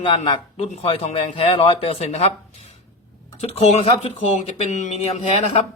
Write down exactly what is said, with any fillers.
งานหนักรุ่นคอยทองแดงแท้ร้อยเปอร์เซ็นต์นะครับชุดโครงนะครับชุดโครงจะเป็นมีเนียมแท้นะครับ